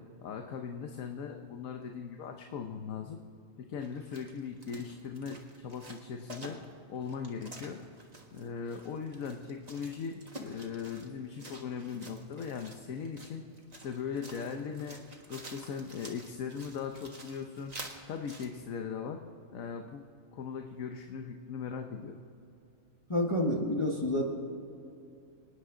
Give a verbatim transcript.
Akabinde sen de bunları dediğim gibi açık olman lazım. Ve kendini sürekli bir geliştirme çabası içerisinde olman gerekiyor. Ee, o yüzden teknoloji e, bizim için çok önemli bir noktada. Yani senin için işte böyle değerli mi, yoksa sen e, eksileri mi daha çok buluyorsun? Tabii ki eksileri de var. E, bu konudaki görüşünü, fikrini merak ediyorum. Hakan Bey, biliyorsunuz zaten